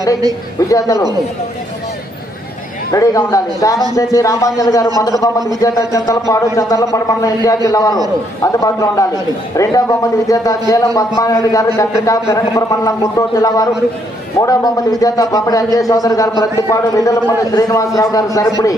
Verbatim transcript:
విజేతలు రెడీగా ఉండాలి. శానం శెట్టి రామాంజలి గారు మొదటి బహుమతి విజేత చింతలపాడు చంద్రలపాడు మండలం ఎన్టీఆర్ జిల్లా వారు అందుబాటులో ఉండాలి. రెండవ బహుమతి విజేత కేలం పద్మారెడ్డి గారు చంద్రిక పెరంగపురం మండలం గుంటూరు జిల్లా వారు. మూడవ బహుమతి విజేత పప్పడి అజయ్ చౌదరి గారు ప్రతిపాడు విదలపల్లి శ్రీనివాసరావు గారు సరిపుడి